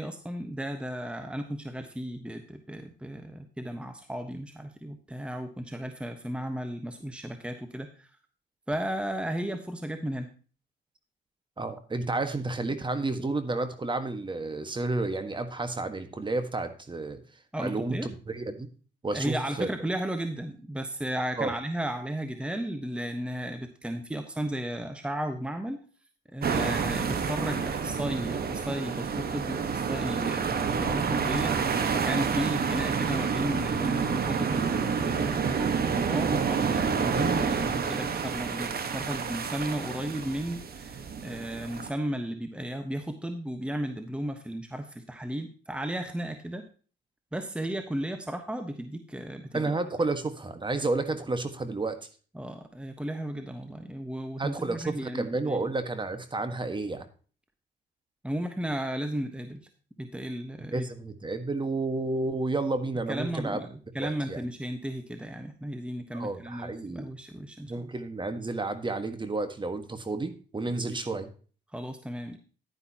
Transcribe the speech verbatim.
أصلًا ده ده أنا كنت شغّال فيه ب ب ب ب كده مع أصحابي ومش عارف إيه وبتاع، وكنت شغّال في في معمل مسؤول الشبكات وكده، فهي الفرصة جات من هنا. آه، أنت عارف أنت خلّيت عندي فضول إن أنا أدخل أعمل سر يعني أبحث عن الكلية بتاعة آه علوم الطبية؟ طبية دي، هي على وأشوف فكرة كلية حلوة جدًا، بس ع كان آه. عليها عليها جدال لإن بت كان في أقسام زي أشعة ومعمل آآ بتخرّج أخصائي أخصائي دكتور طبي وأخصائي علوم طبية، فكان في خناقة كده ما بين إن طلبة ال الدكتوراه وبعض العلوم كده بتخرّج بمسمى قريب من آآ مسمى اللي بيبقى يا بياخد طِب وبيعمل دبلومة في ال مش عارف في التحاليل، فعليها خناقة كده، بس هي كلية بصراحة بتدّيك بتدّيك أنا هادخل أشوفها، أنا عايز أقول لك هادخل أشوفها دلوقتي. آه، هي كلية حلوة جدًا والله، و هادخل وتنسيقها عالي أشوفها يعني كمان ب وأقول لك أنا عرفت عنها إيه يعني. عمومًا إحنا لازم نتقابل، أنت إيه ال إيه لازم نتقابل و ويالّا بينا، أنا كلامنا ممكن م أقابلك كلامنا دلوقتي انت يعني. مش هينتهي كده يعني، إحنا عايزين نكمّل آه، ده كلامنا بس بقى حقيقي. وِش لوِش إن شاء الله. ممكن أنزل أعدّي عليك دلوقتي لو أنت فاضي وننزل شوية. خلاص تمام.